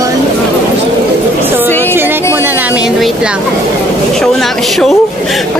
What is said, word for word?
So, sinek muna namin. Wait lang. Show na, show?